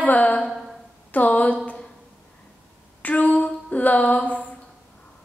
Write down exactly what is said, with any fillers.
Never thought true love